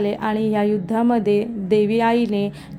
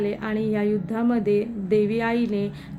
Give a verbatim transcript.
आणि या युद्धामध्ये देवी आईने